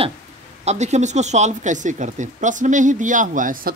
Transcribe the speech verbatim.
अब देखिए हम इसको सॉल्व कैसे करते हैं। प्रश्न में ही दिया हुआ है